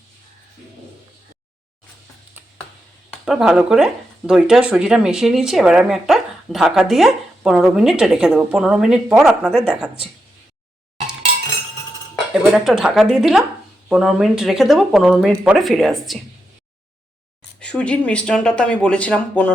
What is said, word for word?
এবার ভালো করে দইটা সুজিটা মিশিয়ে নিয়েছি। এবার আমি একটা ঢাকা দিয়ে পনেরো মিনিট রেখে দেবো। পনেরো মিনিট পর আপনাদের দেখাচ্ছি। এবার একটা ঢাকা দিয়ে দিলাম, পনেরো মিনিট রেখে দেবো। পনেরো মিনিট পরে ফিরে আসছি। সুজির মিশ্রণটা তো আমি বলেছিলাম পনেরো